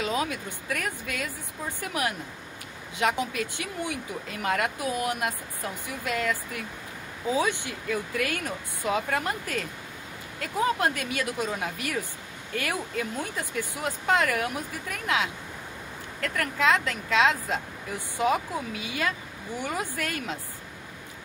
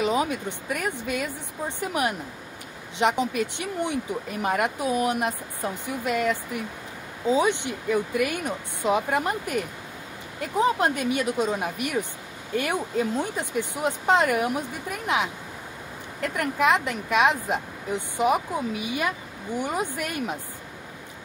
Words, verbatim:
quilômetros três vezes por semana. Já competi muito em maratonas, São Silvestre. Hoje eu treino só para manter. E com a pandemia do coronavírus, eu e muitas pessoas paramos de treinar. E trancada em casa, eu só comia guloseimas.